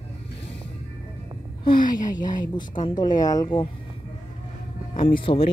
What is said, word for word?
Ay, ay, ay, buscándole algo a mi sobrino.